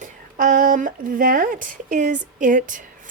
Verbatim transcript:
Um, that is it